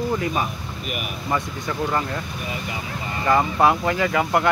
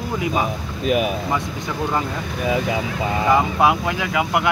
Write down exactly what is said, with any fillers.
lima. Ya. Masih bisa kurang ya? Ya gampang. Gampang, pokoknya gampang.